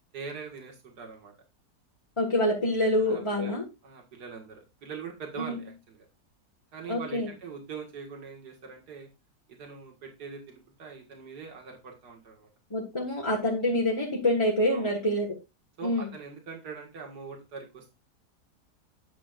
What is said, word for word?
డేర్‌గా తినేస్తుంటారనమాట. Okay. వాళ్ళ పిల్లలు ఆ! వాళ్ళా? పిల్లలు. ఆ! పిల్లలందరూ. పిల్లలు గూడా హ్మ్. పెద్దవాళ్ళే యాక్చువల్‌గా. కానీ ఓకే. వాళ్ళేంటంటే ఉద్యోగం చేయకుండా ఏం చేస్తారంటే, ఇతను పెట్టేదే తినుకుంటా ఇతని మీదే ఆధారపడతా ఉంటారనమాట. మొత్తము ఆ తండ్రి మీదనే డిపెండ్ అయిపోయి ఉన్నారు అవును. పిల్లలు. సో, హ్మ్. అతనెందుకంటాడంటే, అమ్మ ఒకటో తారీఖొస్తే